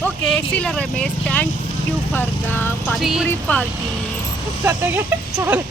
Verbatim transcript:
Okay, Sheila Ramesh, thank you for the Pani Puri party.